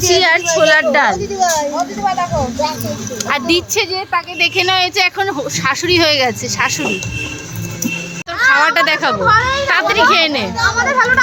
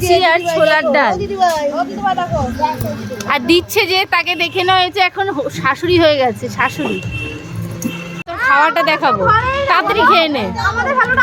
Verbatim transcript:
আর ছোলার ডাল আর দিচ্ছে যে তাকে দেখে নেওয়া হয়েছে এখন শাশুড়ি হয়ে গেছে শাশুড়ি তোর খাওয়াটা দেখাবো তাড়াতাড়ি খেয়ে নে